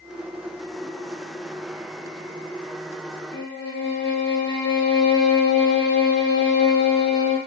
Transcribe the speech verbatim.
(no speech)